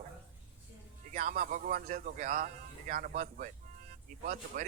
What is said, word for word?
કે આમાં ભગવાન છે તો કે હા, કે આને બસ ભાઈ એ બસ ભરી